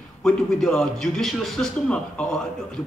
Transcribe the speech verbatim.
with the, with the uh, judicial system, or, or, or the